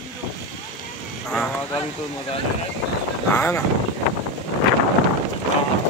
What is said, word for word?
हाँ हाँ ना